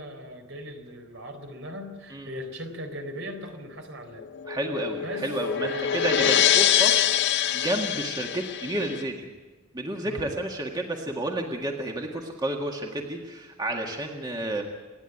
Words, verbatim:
جاي لي العرض منها، امم هي شركه جانبيه بتاخد من حسن علام. حلو قوي حلو قوي. ما انت كده يبقى بالصدفه جنب الشركات الكبيره اللي زي دي، بدون ذكر اسامي الشركات، بس بقول لك بجد هيبقى ليك فرصه قويه جوه الشركات دي، علشان